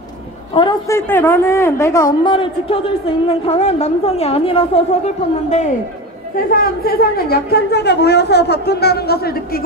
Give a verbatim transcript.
어렸을 때 나는 내가 엄마를 지켜줄 수 있는 강한 남성이 아니라서 서글펐는데 세상, 세상은 약한 자가 모여서 바꾼다는 것을 느끼고